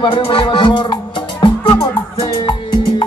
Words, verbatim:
Barrio me lleva sabor. ¿Cómo dice?